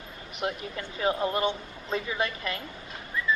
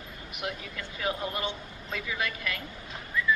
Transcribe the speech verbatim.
so that you can feel a little, leave your leg hang.